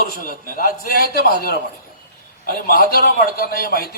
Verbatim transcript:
करू शकत नाही. आज जे आहे ते महादेवराव माडकर आणि महादेवराव माडकांना ही माहिती